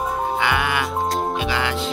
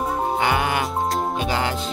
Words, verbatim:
Ah, ya guys.